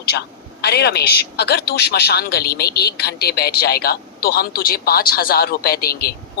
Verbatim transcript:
पूछा, अरे रमेश, अगर तू श्मशान गली में एक घंटे बैठ जाएगा तो हम तुझे पाँच हजार रुपए देंगे।